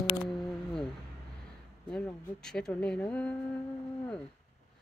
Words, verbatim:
nhớ lòng nó chết rồi này nữa